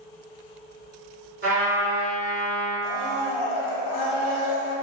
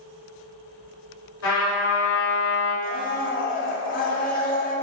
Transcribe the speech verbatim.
(no speech)